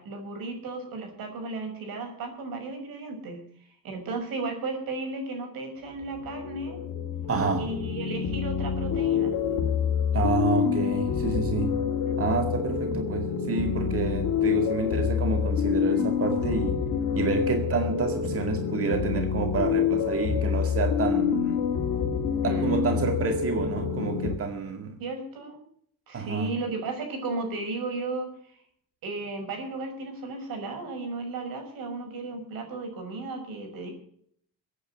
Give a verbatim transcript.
Los burritos o los tacos o las enchiladas van con varios ingredientes. Entonces igual puedes pedirle que no te echen la carne Ajá. y elegir otra proteína. Ah, ok. Sí, sí, sí. Ah, está perfecto, pues. Sí, porque te digo, sí me interesa como considerar esa parte y, y ver qué tantas opciones pudiera tener como para reemplazar y que no sea tan, tan como tan sorpresivo, ¿no? Como que tan... ¿Cierto? Sí, Ajá. lo que pasa es que como te digo yo, eh, en varios lugares tienen solo ensalada y no es la gracia. Uno quiere un plato de comida que te